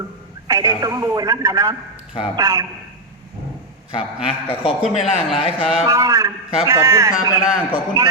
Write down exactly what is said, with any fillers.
ให้ได้สมบูรณ์นะคะเนาะครับครับอ่ะก็ขอบคุณแม่ล่างหลายครับครับขอบคุณครับแม่ล่างขอบคุณ